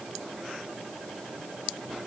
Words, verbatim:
(no speech)